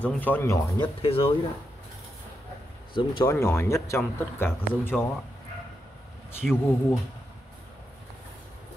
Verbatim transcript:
Giống chó nhỏ nhất thế giới đó, giống chó nhỏ nhất trong tất cả các giống chó, Chihuahua.